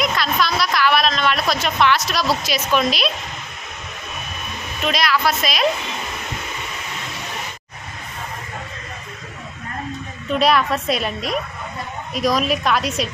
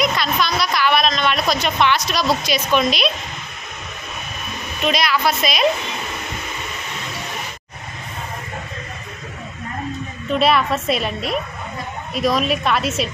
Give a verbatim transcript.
కన్ఫామ్గా కావాలన్న వాళ్ళు కొంచెం ఫాస్ట్గా బుక్ చేసుకోండి. Today offer sale today offer sale అండి. ఇది ఓన్లీ ఖాదీ సెట్.